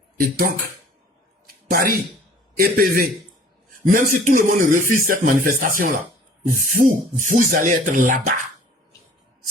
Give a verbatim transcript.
Et donc, Paris, E P V, même si tout le monde refuse cette manifestation-là, vous, vous allez être là-bas.